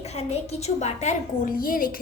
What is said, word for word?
এখানে কিছু বাটার গলিয়ে রেখে